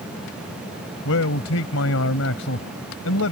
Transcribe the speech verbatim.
Well, take my arm, Axel, and let